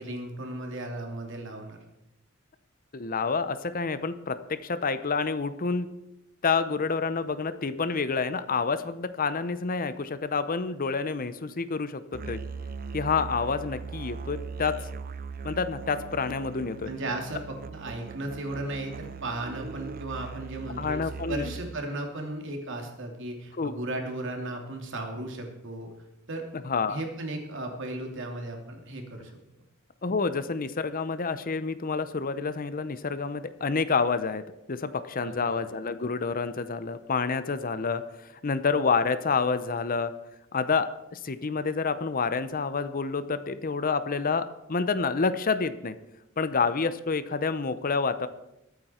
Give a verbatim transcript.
रिंगटोनमध्ये अलार्ममध्ये लावणार. लावा असं काही नाही, पण प्रत्यक्षात ऐकलं आणि उठून त्या गुरेढोरांना बघणं ते पण वेगळं आहे ना. आवाज फक्त कानानेच नाही ऐकू शकत, आपण डोळ्याने महसूसही करू शकतो ते, की हा आवाज नक्की येतोय त्याच म्हणतात ना, त्याच प्राण्यामधून येतोय. म्हणजे असं फक्त ऐकणंच एवढं नाही, तर पाहणं पण किंवा आपण जे म्हणतो पाहणं पण स्पर्श करणं पण एक असतं, की खूप गुराढोरांना आपण सावरू शकतो. तर हे हां. पण एक अ, पैलू त्यामध्ये आपण हे करू शकतो. हो, जसं निसर्गामध्ये असे मी तुम्हाला सुरुवातीला सांगितलं निसर्गामध्ये अनेक आवाज आहेत. जसं पक्ष्यांचा आवाज झाला, गुरेढोरांचा झालं, पाण्याचं झालं, नंतर वाऱ्याचा आवाज झाला. आता सिटीमध्ये जर आपण वाऱ्यांचा आवाज बोललो तर ते तेवढं आपल्याला म्हणतात ना लक्षात येत नाही. पण गावी असलो एखाद्या मोकळ्या वाता